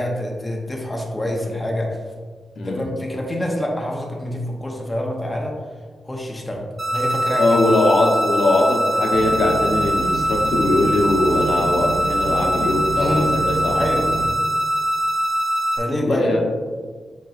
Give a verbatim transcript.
ت- ت- تفحص كويس الحاجه. انت فاهم امم. الفكره؟ في ناس لا حافظه كلمتين في الكورس فيلا تعالى خش اشتغل، هي فاكراها اه، كده. ولو عط ولو عطل في حاجة يرجع تاني للانستراكتور ويقول لي وانا هوقفك هنا اعمل ايه وبتاع، امم. ويساعدني ايوه. صح. فليه والله بقى؟